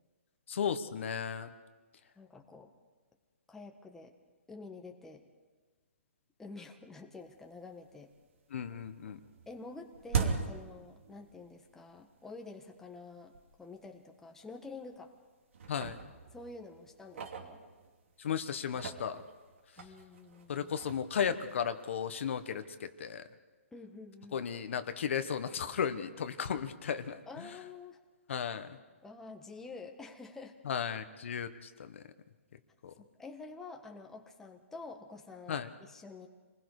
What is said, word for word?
そうっすね。なんかこうカヤックで海に出て海をなんていうんですか眺めて、うんうんうん。え潜ってそのなんていうんですか泳いでる魚こう見たりとかシュノーケリングかはい。そういうのもしたんですか？しましたしました。うーそれこんそもうカヤックからこうシュノーケルつけて、うんうんうん。そこになんか綺麗そうなところに飛び込むみたいな。あはーあー自由。 い。はい。自由でしたね。結構。そっかえそれはあの奥さんとお子さんはい。一緒に？